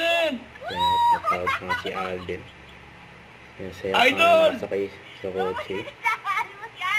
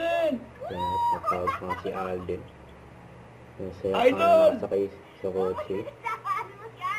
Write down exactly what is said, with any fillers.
Nakakad mo si Alden. Kaya saya ka sakay sa kotse.